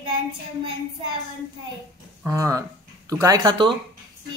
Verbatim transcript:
मन सावंत आहे. हा, तू काय खातो?